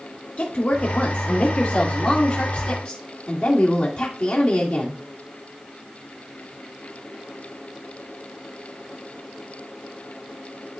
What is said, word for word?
Get to work at once and make yourselves long, sharp sticks, and then we will attack the enemy again.